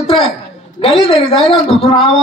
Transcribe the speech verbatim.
Gari dari daerah untuk